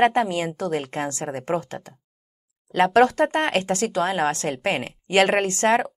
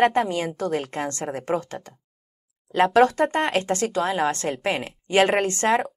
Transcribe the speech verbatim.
tratamiento del cáncer de próstata. La próstata está situada en la base del pene y al realizar